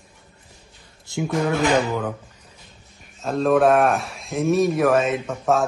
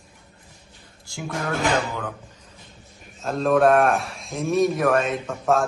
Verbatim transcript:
cinque ore di lavoro. Allora, Emilio è il papà